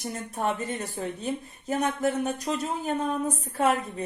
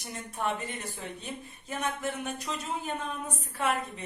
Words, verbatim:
kişinin tabiriyle söyleyeyim, yanaklarında çocuğun yanağını sıkar gibi